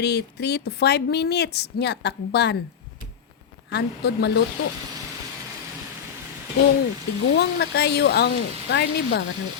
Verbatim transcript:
three to five minutes nya takban. Hantod maluto. Kung tiguang na kayo ang karne ba, kanang